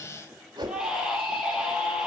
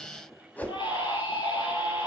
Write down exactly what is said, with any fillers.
(no speech)